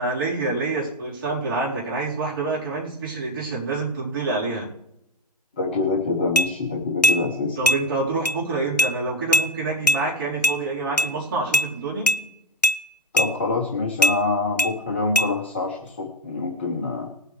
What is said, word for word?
أنا ليّا ليّا س sample عندك، أنا عايز واحدة بقى كمان special edition لازم تمضي لي عليها. ده كده، كده ماشي، ده كده، كده أساسي. طب أنت هتروح بكرة إمتى؟ أنا لو كده ممكن آجي معاك يعني فاضي آجي معاك المصنع أشوف الدنيا؟ طب خلاص ماشي، أنا بكرة كده ممكن أروح الساعة عشرة الصبح يعني ممكن